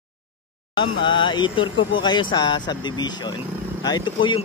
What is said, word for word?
Ma'am, uh, i-tour ko po kayo sa subdivision. Uh, ito po yung